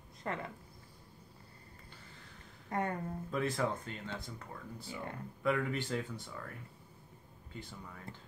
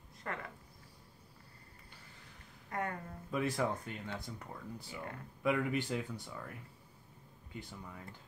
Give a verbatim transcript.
Shut up. I don't know. But he's healthy, and that's important. So yeah. Better to be safe than sorry. Peace of mind.